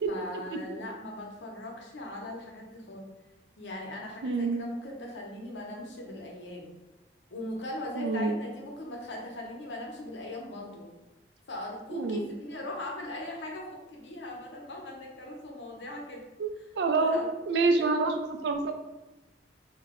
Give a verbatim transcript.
فلأ، ما باتفرّجش على الحاجات دي خالص. يعني أنا حاجة زي إمم. كده ممكن تخلّيني ما انامش بالأيام، ومكالمة زي إمم. بتاعتنا دي ممكن ما تخ تخلّيني ما انامش بالأيام برضه. فأرجوكِ إمم. سيبيني أروح أعمل أي حاجة أفُك بيها بدل ما إحنا بنتكلم في مواضيع كده. خلاص، ماشي وأنا كمان اتبسطت